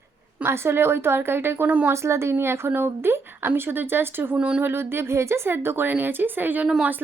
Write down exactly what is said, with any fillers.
আসলে ওই তরকারিটায় কোনো মশলা দিইনি এখনও অবধি, আমি শুধু জাস্ট নুন হলুদ দিয়ে ভেজে সেদ্ধ করে নিয়েছি, সেই জন্য মশলা